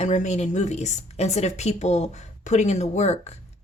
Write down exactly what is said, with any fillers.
and remain in movies instead of people putting in the work